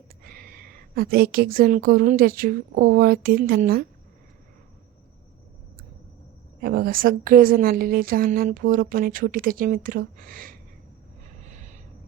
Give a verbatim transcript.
आता एक एक जण करून त्याची ओवाळतील त्यांना. हे बघा सगळेजण आलेले, लहान लहान पोरं पण आहे, छोटी त्याचे मित्र.